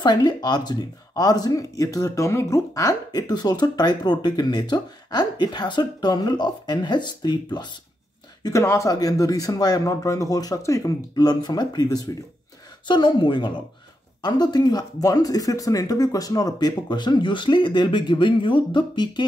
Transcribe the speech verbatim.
Finally, arginine. Arginine, it is a terminal group and it is also triprotic in nature and it has a terminal of N H three plus. You can ask again the reason why I am not drawing the whole structure. You can learn from my previous video. So now moving along. Another thing you have, once if it's an interview question or a paper question, usually they'll be giving you the pK